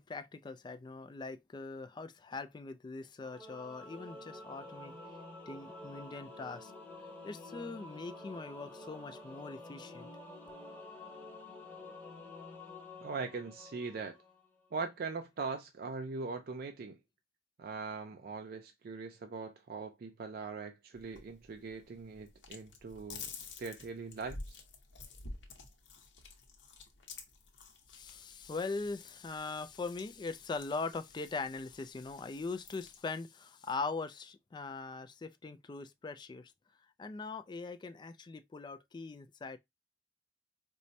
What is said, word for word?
practical side, no, like uh, how it's helping with research or even just automating mundane tasks. It's uh, making my work so much more efficient. Oh, I can see that. What kind of task are you automating? I'm always curious about how people are actually integrating it into their daily lives. Well, uh, for me, it's a lot of data analysis. You know, I used to spend hours uh, sifting through spreadsheets, and now A I can actually pull out key insight